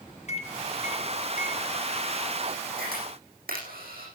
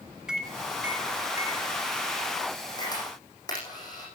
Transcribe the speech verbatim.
(no speech)